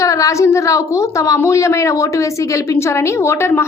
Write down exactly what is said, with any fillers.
రాజేందర్ రావుకు తమ అమూల్యమైన ఓటు వేసి గెలిపించాలని ఓటర్